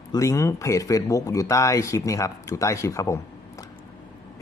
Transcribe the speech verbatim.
ลิงก์เพจ Facebook อยู่ใต้คลิปนี้ครับอยู่ใต้คลิปครับผม